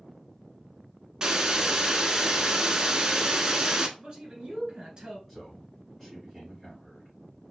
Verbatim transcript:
But even you can't tell. So she became a cowherd.